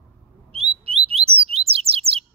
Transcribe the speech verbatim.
(no speech)